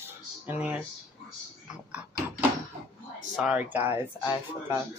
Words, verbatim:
in there. Sorry guys, I forgot